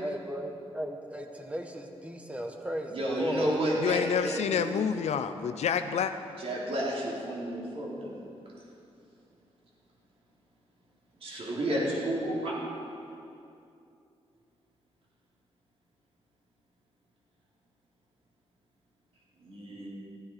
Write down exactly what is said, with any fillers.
Hey, bro. Hey, Tenacious D sounds crazy. Yo, you know what? You ain't never seen that movie, huh? With Jack Black? Jack Black shit funny as fuck, though. So we had school.